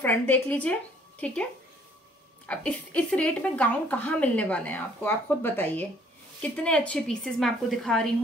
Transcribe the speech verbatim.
Front देख लीजिए, ठीक है। अब इस इस रेट में गाउन कहाँ मिलने वाले हैं आपको, आप खुद बताइए। कितने अच्छे पीसेस मैं आपको दिखा रही हूँ।